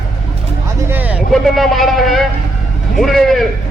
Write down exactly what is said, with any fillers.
முப்பத்தொன்னாம் ஆடாக முருகவேல்